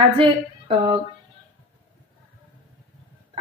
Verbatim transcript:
આજે